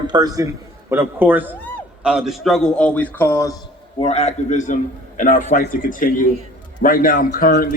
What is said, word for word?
person, but of course, uh, the struggle always calls for our activism and our fight to continue. Right now, I'm currently